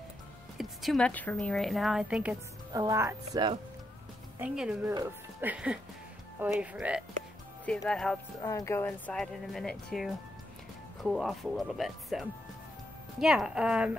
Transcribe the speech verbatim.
it's too much for me right now. I think it's a lot, so I'm gonna move away from it. See if that helps. I'll go inside in a minute to cool off a little bit. So yeah, um,